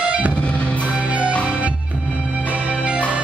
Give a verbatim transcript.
(no speech)